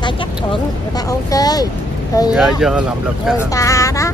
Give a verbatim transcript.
ta chấp thuận, người ta ok thì người ta làm lực người ta đó